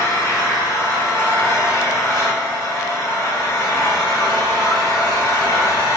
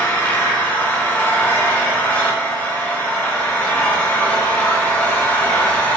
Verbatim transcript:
(no speech)